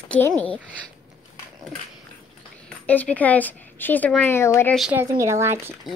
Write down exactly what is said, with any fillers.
skinny is because she's the run of the litter. She doesn't get a lot to eat.